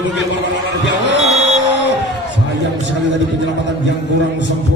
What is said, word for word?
Sayang sekali dari penyelamatan yang kurang sempurna.